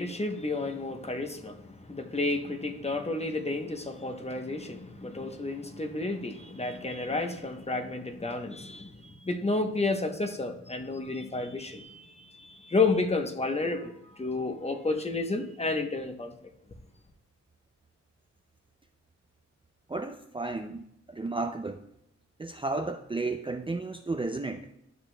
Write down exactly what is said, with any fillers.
Leadership beyond more charisma. The play critique not only the dangers of authorization, but also the instability that can arise from fragmented governance. With no clear successor and no unified vision, Rome becomes vulnerable to opportunism and internal conflict. What I find remarkable is how the play continues to resonate